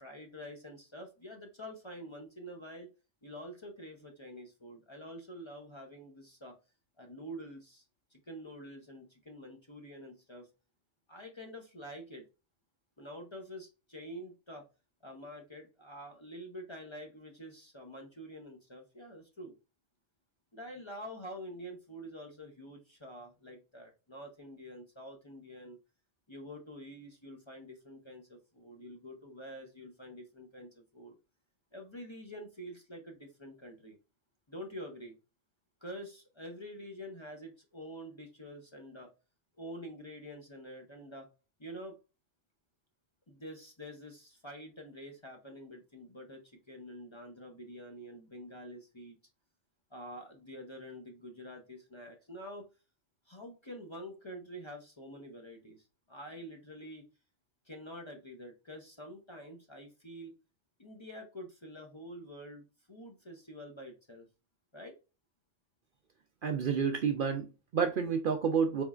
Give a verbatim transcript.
fried rice and stuff, yeah, that's all fine. Once in a while, you'll also crave for Chinese food. I'll also love having this uh, uh, noodles, chicken noodles, and chicken Manchurian and stuff. I kind of like it. And out of his chain uh, uh, market, a uh, little bit I like, which is uh, Manchurian and stuff. Yeah, that's true. And I love how Indian food is also huge, uh, like that. North Indian, South Indian. You go to East, you'll find different kinds of food. You'll go to West, you'll find different kinds of food. Every region feels like a different country. Don't you agree? Because every region has its own dishes and uh, own ingredients in it. And uh, you know, this there's this fight and race happening between butter chicken and Andhra biryani and Bengali sweets, uh, the other end the Gujarati snacks. Now, how can one country have so many varieties? I literally cannot agree that, because sometimes I feel India could fill a whole world food festival by itself, right? Absolutely, but but when we talk about wo-